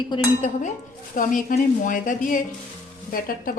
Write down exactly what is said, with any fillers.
করে নিতে হবে। তো আমি এখানে ময়দা দিয়ে ব্যাটারটা